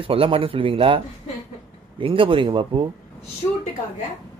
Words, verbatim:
சொல்ல மாட்டேன்னு சொல்லுவீங்களா? எங்க போறீங்க பாப்பு? ஷூட்டுக்காக